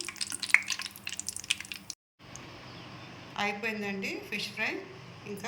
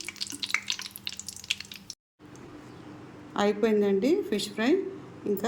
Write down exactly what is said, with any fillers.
అయిపోయిందండి fish fry. ఇంకా